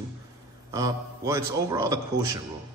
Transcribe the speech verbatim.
Uh, well, it's overall the quotient rule.